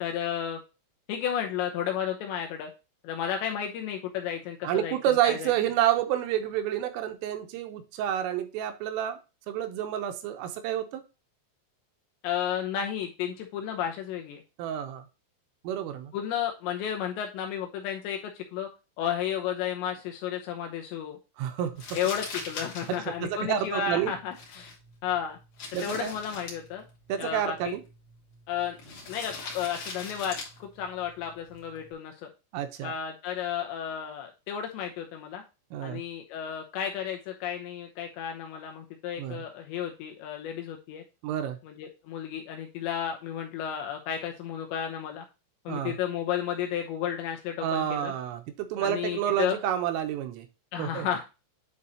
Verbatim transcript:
तर अ, ठीक आहे म्हटलं थोडेफार होते माझ्याकडं. आता मला काही माहिती नाही कुठं जायचं आणि कसं आणि जायचं कुठं आणि काय जायचं हे जायचं. नावं पण वेगवेगळी ना, कारण त्यांचे उच्चार आणि ते आपल्याला सगळंच जमल असं असं काही होतं? अ, नाही त्यांची पूर्ण भाषाच वेगळी आहे. हां, हां. बरोबर ना. पूर्ण म्हणजे म्हणतात ना, मी फक्त त्यांचं एकच शिकलो, "ओहायो गोजाइमासु, शिसोरे समादेशु." एवढंच शिकलो अच्छा आणि त्याचा काय अर्थ कोनिचिवा होतो आणि? हां, तर त्याचा तेवढंच काय मला माहिती होतं. त्याचा अ, काय अर्थ बाकी आणि? अ, नाही का अ, असं धन्यवाद, खूप चांगलं वाटलं आपल्या संग भेटून असं. अच्छा. अ, तर अ, तेवढंच माहिती होतं मला हां. आणि अ, काय करायचं, काय नाही, काही कळेना मला. मग तिथं एक बरं. अ, हे होती अ, लेडीज होती एक, बरं. म्हणजे मुलगी आणि तिला मी म्हटलं अ, काय करायचं म्हणून कळेना मला. मग मी हां. तिथं मोबाईलमध्ये ते Google Translate ओपन केलं हां, तिथं तुम्हाला आणि तिथं टेक्नॉलॉजी कामाला आली म्हणजे.